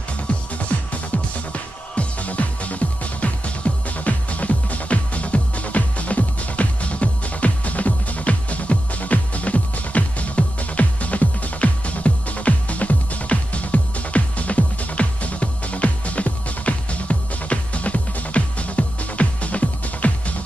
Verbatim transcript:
(no speech)